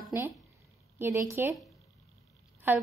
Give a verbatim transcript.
आपने ये देखिए